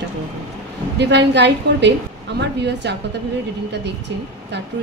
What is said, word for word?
divine guide করবে আমার viewers যার কথা ভেবে রিডিংটা দেখছেন তার